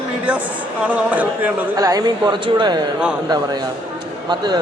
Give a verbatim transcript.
Medias ആണ് നമ്മളെ help ചെയ്യേണ്ടത്. അല്ല ഐ മീൻ കുറച്ചുകൂടെ എന്താ പറയുക മറ്റ്